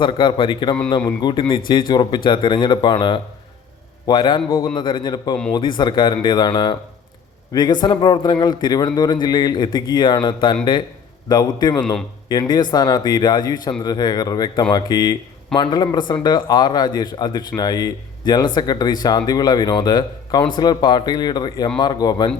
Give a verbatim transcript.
സർക്കാർ ഭരിക്കണമെന്ന് മുൻകൂട്ടി നിശ്ചയിച്ചുറപ്പിച്ച തിരഞ്ഞെടുപ്പാണ്. വരാൻ പോകുന്ന തിരഞ്ഞെടുപ്പ് മോദി സർക്കാരിൻ്റേതാണ്. വികസന പ്രവർത്തനങ്ങൾ തിരുവനന്തപുരം ജില്ലയിൽ എത്തിക്കുകയാണ് തൻ്റെ ദൗത്യമെന്നും എൻ ഡി എ സ്ഥാനാർത്ഥി രാജീവ് ചന്ദ്രശേഖർ വ്യക്തമാക്കി. മണ്ഡലം പ്രസിഡന്റ് ആർ രാജേഷ് അധ്യക്ഷനായി. General secretary Shanthivila Vinod, councillor party leader M R Gopan,